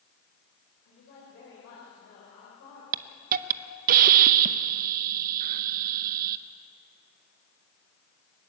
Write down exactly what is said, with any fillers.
You'd like very much to know how far we have come.